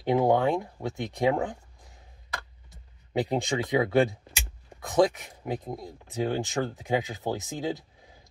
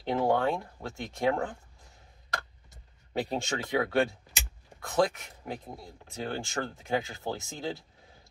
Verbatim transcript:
in line with the camera, making sure to hear a good click, making to ensure that the connector is fully seated.